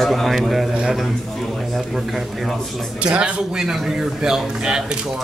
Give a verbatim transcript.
behind uh, that, and uh, that worked out pretty nicely. To have a win under your belt at the Garden.